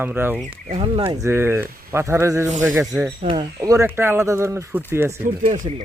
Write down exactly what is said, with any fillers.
আমরাও এখন নাই যে পাথারে যে জমে গেছে ওর একটা আলাদা ধরনের ফুর্তি আছে ফুর্তি আছে।